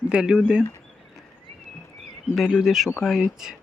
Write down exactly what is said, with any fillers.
де люди, де люди шукають